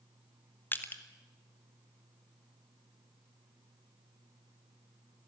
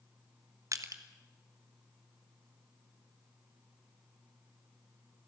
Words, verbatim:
(no speech)